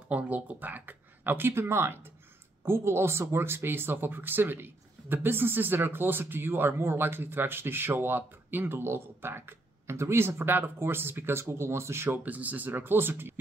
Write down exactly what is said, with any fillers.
on LocalPack. Now keep in mind, Google also works based off of proximity. The businesses that are closer to you are more likely to actually show up in the LocalPack. And the reason for that, of course, is because Google wants to show businesses that are closer to you.